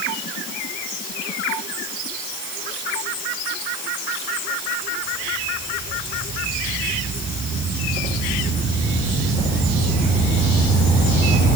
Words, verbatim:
(no speech)